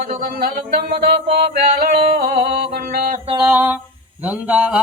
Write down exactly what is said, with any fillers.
गंधलब्धम मदोपो व्यालळो गंधस्थळ गंधा